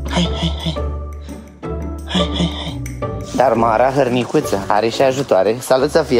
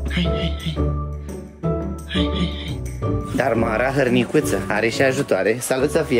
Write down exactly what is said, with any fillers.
Hai, hai, hai. Hai, hai, hai. Dar Mara, hărnicuță, are și ajutoare. Salut, Sofia!